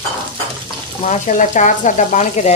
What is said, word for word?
माशाल्लाह चाट साडा बन के